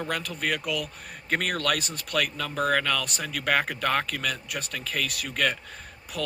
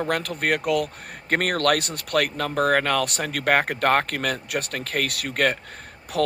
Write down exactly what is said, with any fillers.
a rental vehicle, give me your license plate number and I'll send you back a document just in case you get